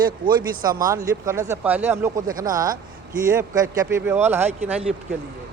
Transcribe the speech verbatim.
कोई भी सामान लिफ्ट करने से पहले हम लोग को देखना है कि ये कैपेबल है कि नहीं लिफ्ट के लिए।